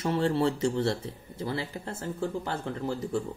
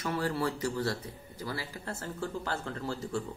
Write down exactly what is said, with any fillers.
সময়ের মধ্যে বোঝাতে, যেমন একটা কাজ আমি করব পাঁচ ঘন্টার মধ্যে করব।